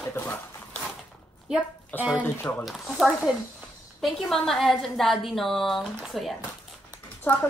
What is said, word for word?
Ito pa. Yep. Assorted and chocolates. Assorted. Thank you, Mama Edge and Daddy Nong. So, yan. Chocolate.